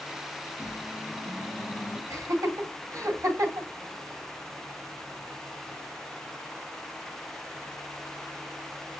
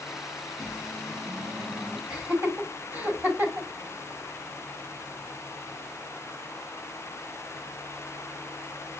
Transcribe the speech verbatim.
(no speech)